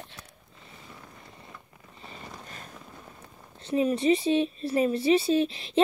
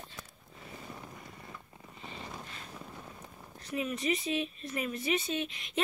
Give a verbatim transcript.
His name is Zeusy. His name is Zeusy. Yeah.